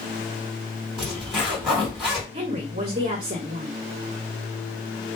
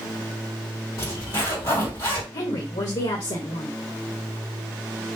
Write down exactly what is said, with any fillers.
Henry was the absent one.